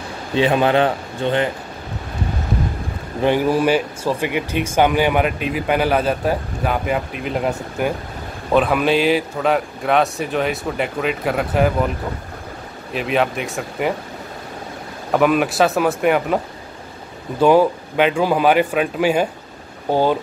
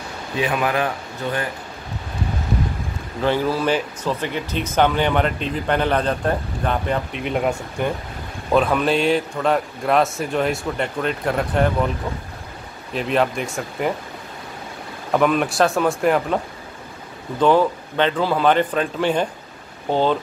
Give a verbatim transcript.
ये हमारा जो है ड्राइंग रूम में सोफ़े के ठीक सामने हमारा टीवी पैनल आ जाता है, जहाँ पे आप टीवी लगा सकते हैं। और हमने ये थोड़ा ग्रास से जो है इसको डेकोरेट कर रखा है वॉल को, ये भी आप देख सकते हैं। अब हम नक्शा समझते हैं अपना। दो बेडरूम हमारे फ्रंट में है और